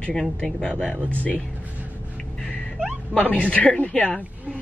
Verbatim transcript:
You're gonna think about that. Let's see. Mommy's turn, yeah.